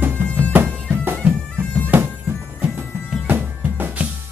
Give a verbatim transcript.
(no speech)